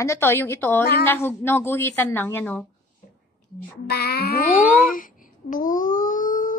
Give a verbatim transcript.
Ano to? Yung ito, oh. Ba. Yung nahug naguhitan lang. Yan, oh. Ba. Bu. Bu.